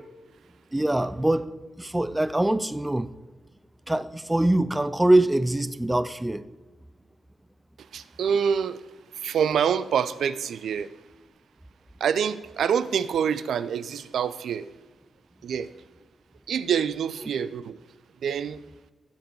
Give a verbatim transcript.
Yeah, but for like I want to know, can, for you, can courage exist without fear? Mm, from my own perspective here, I think I don't think courage can exist without fear. Yeah. If there is no fear, bro, then